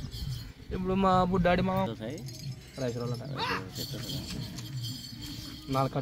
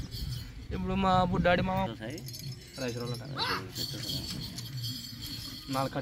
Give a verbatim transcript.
ఇప్పుడు మా బుడ్డాడి మా రైస్ రోల్ నాలుగు